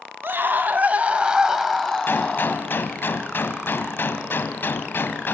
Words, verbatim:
(no speech)